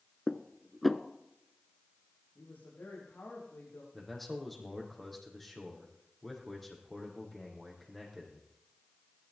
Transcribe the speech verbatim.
The vessel was moored close to the shore, with which a portable gangway connected it.